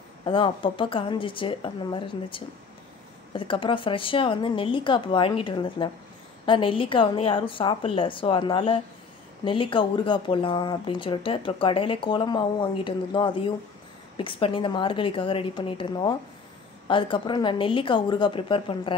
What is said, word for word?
அதான் அப்பப்போ காஞ்சிச்சு, அந்த மாதிரி இருந்துச்சு. அதுக்கப்புறம் ஃப்ரெஷ்ஷாக வந்து நெல்லிக்காய் வாங்கிட்டு இருந்திருந்தேன். நான் நெல்லிக்காய் வந்து யாரும் சாப்பிடல, ஸோ அதனால் நெல்லிக்காய் ஊறுகாய் போடலாம் அப்படின்னு சொல்லிட்டு அப்புறம் கடையிலே கோலமாவும் வாங்கிட்டு இருந்தோம். அதையும் மிக்ஸ் பண்ணி இந்த மார்கழிக்காக ரெடி பண்ணிகிட்டு இருந்தோம். அதுக்கப்புறம் நான் நெல்லிக்காய் ஊறுகாய் ப்ரிப்பேர் பண்ணுறேன்